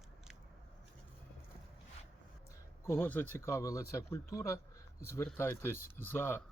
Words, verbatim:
Кого зацікавила ця культура, звертайтесь за